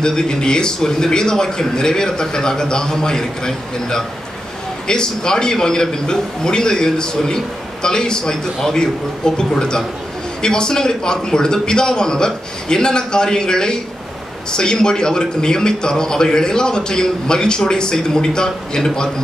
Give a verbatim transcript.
என்று இயேசு இந்த வேத வாக்கியம் நிறைவேறத்தக்கதாக தாகமாக இருக்கிறேன் என்றார். இயேசு காடியை வாங்கின பின்பு முடிந்தது என்று சொல்லி தலையை சாய்த்து ஆவியை ஒப்பு கொடுத்தார். இவ்வசனங்களை பார்க்கும் பொழுது பிதாவானவர் என்னென்ன காரியங்களை செய்யும்படி அவருக்கு நியமித்தாரோ அவை எல்லாவற்றையும் மகிழ்ச்சியோடு செய்து முடித்தார் என்று பார்க்கும்